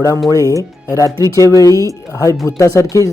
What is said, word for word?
त्यामुळे रात्रीच्या वेळी हा भूतासारखे